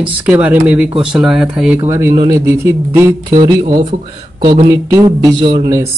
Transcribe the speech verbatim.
इसके बारे में भी क्वेश्चन आया था एक बार, इन्होंने दी थी दी थ्योरी ऑफ कॉग्निटिव डिसऑर्डरनेस।